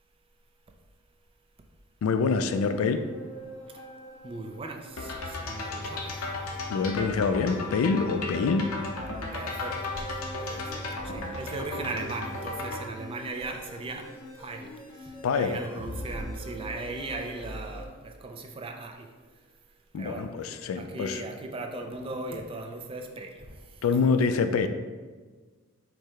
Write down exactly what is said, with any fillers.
Muy buenas, señor Pale. Muy buenas. ¿Lo he pronunciado bien? ¿Pale o Pale? Sí, es de origen alemán, entonces en Alemania ya sería Pale. Pale. Ya lo pronuncian, sí, la E I ahí la, es como si fuera A I. Pero bueno, pues sí. Aquí, pues... aquí para todo el mundo y a todas luces, Pale. Todo el mundo te dice Pale.